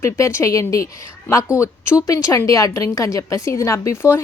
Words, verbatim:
Prepare చేయండి, మాకు చూపించండి ఆ డ్రింక్ అని చెప్పేసి. ఇది నా బిఫోర్